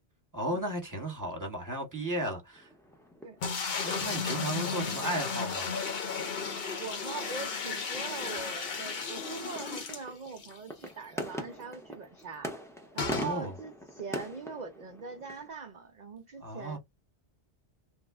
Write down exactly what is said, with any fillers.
哦，那还挺好的，马上要毕业了。对，那你平常都做什么爱好吗？我吗？我挺多的。我我工作的话，经常跟我朋友去打个狼人杀和剧本杀。然后哦，之前，因为我人在加拿大嘛，然后之前哦，